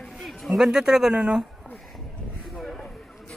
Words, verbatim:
Ang ganda talaga no, no?